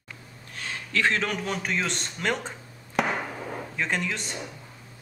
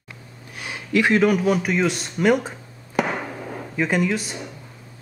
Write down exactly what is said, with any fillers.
If you don't want to use milk, you can use